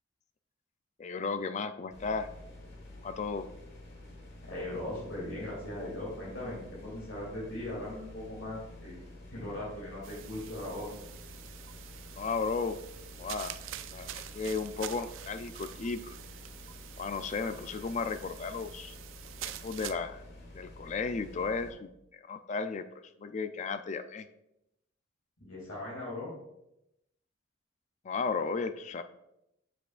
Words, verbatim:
Hey, bro, ¿qué más? ¿Cómo estás? ¿A todo? Eh, bro, súper bien, gracias a Dios. Cuéntame, ¿qué podemos saber de ti? Háblame un poco más, que tengo rato que no te escucho la voz. Ah, bro. Ah, la verdad es que un poco nostálgico aquí, pero, ah, no sé, me puse como a recordar los tiempos de la, del colegio y todo eso, y me dio nostalgia, y por eso fue que, que ajá, te llamé. ¿Y esa vaina, bro? No, bro, oye, tú sabes.